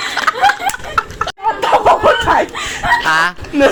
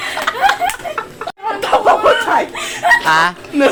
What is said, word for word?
ต้องบอกว่าใครฮะ